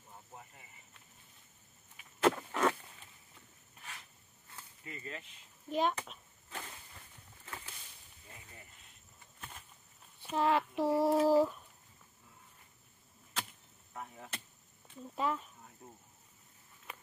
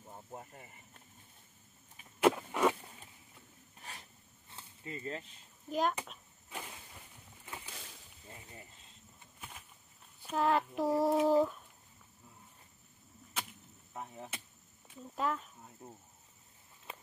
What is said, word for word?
Buah puasa. Oke guys. Ya. Ya guys. Satu. Entah ya. Entah. Aduh.